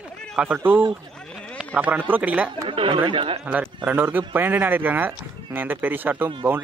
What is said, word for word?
Call for two ப்ராப்பரான throw கிடைக்கல. ரெண்டு ரன் நல்லா இருக்கு. ரெண்டு ஓவருக்கு பன்னெண்டு ரன் ஆடி இருக்காங்க. இன்னும் எந்த பெரிய ஷாட்டும் பவுண்டரி